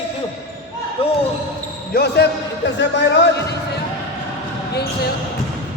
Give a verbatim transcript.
To, to Joseph, intercept Byron. Game sa'yo.